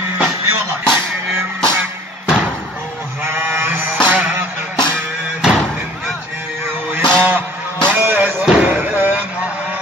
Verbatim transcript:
Eyvallah.